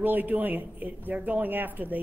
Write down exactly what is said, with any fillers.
really doing it. it they're going after the